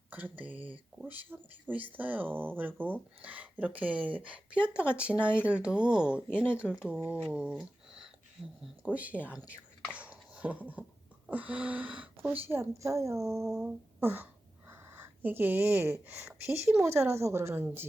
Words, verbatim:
그런데 꽃이 안 피고 있어요. 그리고 이렇게 피었다가 진 아이들도 얘네들도 음, 꽃이 안 피고 있고 꽃이 안 펴요. 이게 빛이 모자라서 그러는지